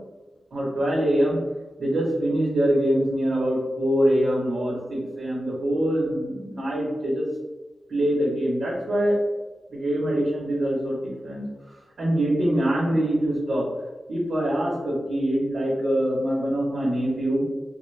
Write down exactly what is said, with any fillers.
or twelve a m. They just finish their games near about four a m or six a m. The whole night they just play the game. That's why the game addiction is also different. And getting angry if you stop. If I ask a kid, like uh, my, one of my nephew,